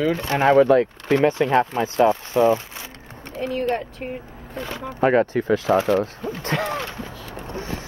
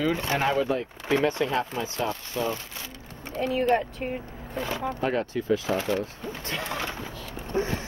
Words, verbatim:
food, and I would like be missing half my stuff. So. And you got two fish tacos? I got two fish tacos.